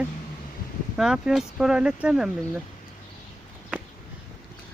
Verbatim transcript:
Ne yapıyorsun? Spor aletlerine mi bindin?